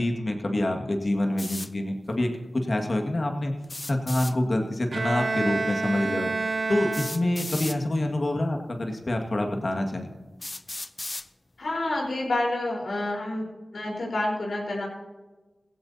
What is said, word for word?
अतीत में कभी आपके जीवन में, ज़िंदगी में कभी एक कुछ ऐसा होगा कि ना आपने थकान को गलती से तनाव के रूप में समझ लिया हो। तो इसमें कभी ऐसा कोई अनुभव रहा आपका? अगर इस पे आप थोड़ा बताना चाहें? हाँ, कई बार अ, हम अ, थकान को ना तनाव